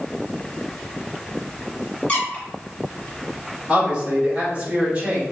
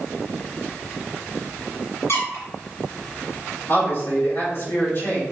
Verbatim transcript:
Obviously, the atmosphere changed.